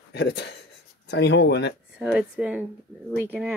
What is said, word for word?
Had a t tiny hole in it. So it's been leaking out.